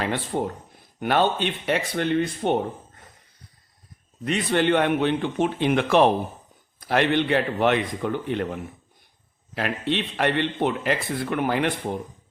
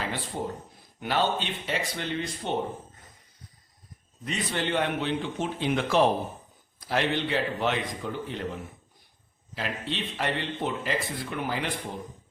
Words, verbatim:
minus four. Now if x value is four, this value I am going to put in the curve, I will get y is equal to eleven. And if I will put x is equal to minus four,